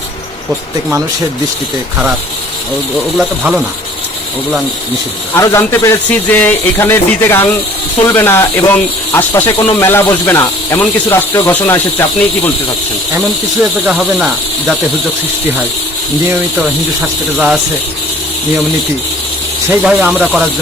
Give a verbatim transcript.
প্রত্যেক মানুষের দৃষ্টিতে খারাপ, ওগুলা তো ভালো না, ওগুলা নিষিদ্ধ। আরো জানতে পেরেছি যে এখানে ডিজে গান চলবে না এবং আশপাশে কোনো মেলা বসবে না, এমন কিছু রাষ্ট্রীয় ঘোষণা এসেছে, আপনি কি বলতে চাচ্ছেন? এমন কিছু জায়গা হবে না যাতে হুজুগ সৃষ্টি হয়। নিয়মিত হিন্দু শাস্ত্রে যা আছে নিয়ম নীতি সেইভাবে আমরা করার